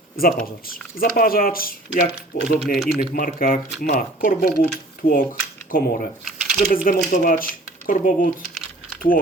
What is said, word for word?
Zaparzacz. Zaparzacz, jak podobnie w innych markach, ma korbowód, tłok, komorę. Żeby zdemontować korbowód,